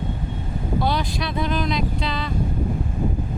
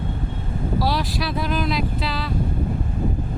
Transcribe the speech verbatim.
অসাধারণ একটা